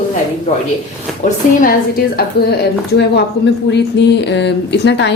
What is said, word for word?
Heavy embroidery. और same as it is अब जो है वो आपको मैं पूरी इतनी इतना टाइम